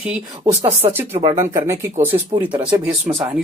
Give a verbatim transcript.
ही उसका सचित्र वर्णन करने की कोशिश पूरी तरह से भीष्म साहनी